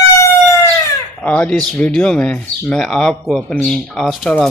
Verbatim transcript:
आज इस वीडियो में मैं आपको अपनी आस्ट्रल